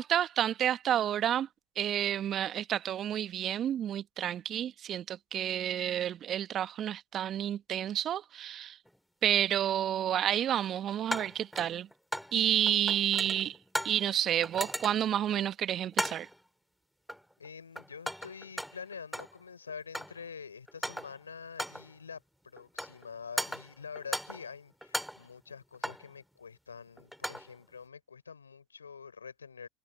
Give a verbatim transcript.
gusta bastante hasta ahora. Em, está todo muy bien, muy tranqui. Siento que el, el trabajo no es tan intenso, pero ahí vamos, vamos a ver qué tal. Y, y no sé, vos cuándo más o menos querés empezar. Em, yo estoy planeando comenzar entre esta semana y la próxima. Y la verdad es que hay muchas cosas que me cuestan. Por ejemplo, me cuesta mucho retener